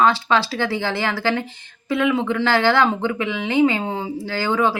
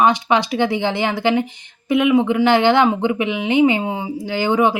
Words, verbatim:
Fast ఫాస్ట్గా దిగాలి. అందుకని పిల్లలు ముగ్గురు ఉన్నారు కదా, ఆ ముగ్గురు పిల్లల్ని మేము ఎవరు ఒక